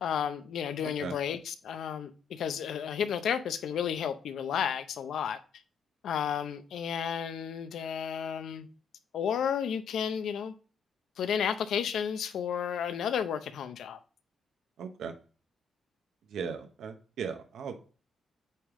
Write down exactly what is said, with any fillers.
um, you know, during your Okay. breaks, um, because a, a hypnotherapist can really help you relax a lot. Um, and um, or you can, you know, put in applications for another work at home job. Okay. Yeah. Uh, yeah. I'll